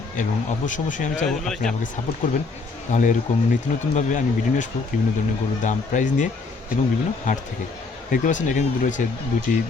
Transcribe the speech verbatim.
এবং অবশ্য অবশ্যই আমি চাবো আপনি আমাকে সাপোর্ট করবেন, তাহলে এরকম নিত্য নতুনভাবে আমি ভিডিও নিয়ে আসবো বিভিন্ন ধরনের গরুর দাম প্রাইস নিয়ে এবং বিভিন্ন হাট থেকে। দেখতে পাচ্ছেন এখানে কিন্তু রয়েছে দুটি